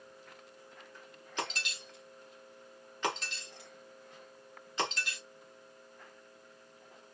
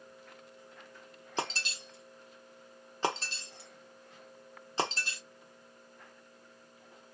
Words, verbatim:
(no speech)